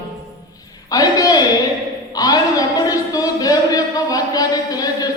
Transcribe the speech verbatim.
అయితే ఆయన వెంబడిస్తూ దేవుని యొక్క వాక్యాన్ని తెలియజేస్తూ